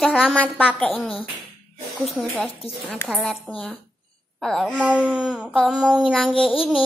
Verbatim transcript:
Udah lama pakai ini Kusni Flash Disk, ada lednya. Kalau mau kalau mau ngilangin ini